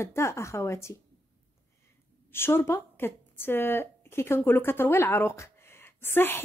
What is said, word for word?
غدا اخواتي شوربه كت كي كنقولوا كتروي العروق صحي